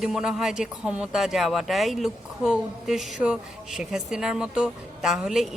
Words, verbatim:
মনে হয় যে ক্ষমতা যাওয়াটাই লক্ষ্য উদ্দেশ্য শেখ হাসিনার মতো, তাহলে